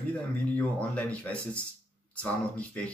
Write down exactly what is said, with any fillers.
Wieder ein Video online, ich weiß jetzt zwar noch nicht welches